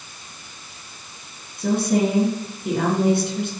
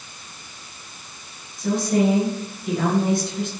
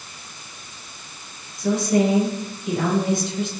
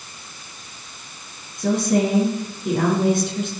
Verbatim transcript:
So saying, he unlaced her